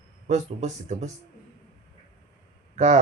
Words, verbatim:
बस तू बस इथं बस. का